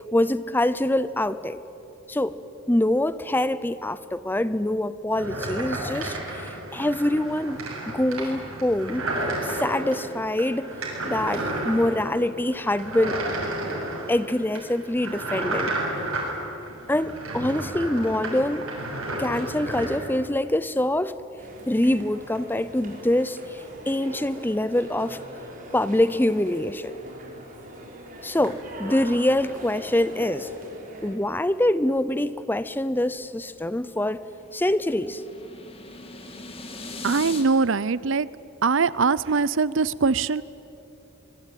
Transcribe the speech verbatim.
was a cultural outing. So, no therapy afterward, no apologies, just everyone going home satisfied that morality had been aggressively defended. And honestly, modern cancel culture feels like a soft reboot compared to this ancient level of public humiliation. So, the real question is, why did nobody question this system for centuries? I know, right? Like, I ask myself this question